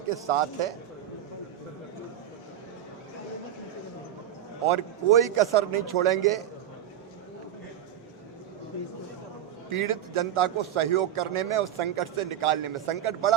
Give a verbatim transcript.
के साथ है और कोई कसर नहीं छोड़ेंगे पीड़ित जनता को सहयोग करने में और संकट से निकालने में। संकट बड़ा